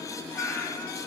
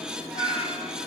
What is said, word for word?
(no speech)